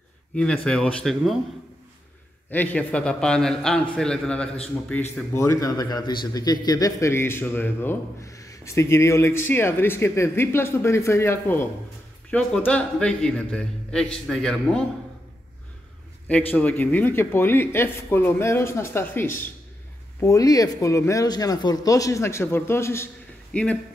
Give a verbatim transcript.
Είναι θεόστεγνο. Έχει αυτά τα πάνελ, αν θέλετε να τα χρησιμοποιήσετε μπορείτε να τα κρατήσετε, και έχει και δεύτερη είσοδο εδώ. Στην κυριολεξία βρίσκεται δίπλα στον περιφερειακό. Πιο κοντά δεν γίνεται. Έχει συναγερμό, έξοδο κινδύνου και πολύ εύκολο μέρος να σταθείς. Πολύ εύκολο μέρος για να φορτώσεις, να ξεφορτώσεις. Είναι